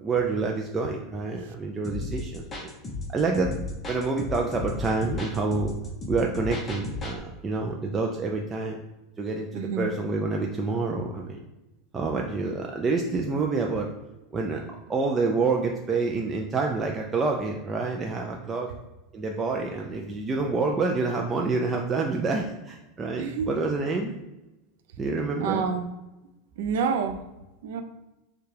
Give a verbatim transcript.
where your life is going, right? I mean, your decision. I like that when a movie talks about time and how we are connecting, uh, you know, the dots every time to get into the Mm-hmm. person we're gonna be tomorrow. I mean, how about you? Uh, there is this movie about when uh, all the work gets paid in, in time, like a clock, eh, right? They have a clock in the body, and if you, you don't work well, you don't have money, you don't have time to die, right? What was the name? Do you remember? Um, no, no.